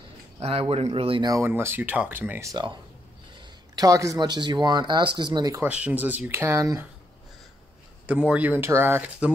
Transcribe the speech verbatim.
And I wouldn't really know unless you talk to me, so. Talk as much as you want, ask as many questions as you can. The more you interact, the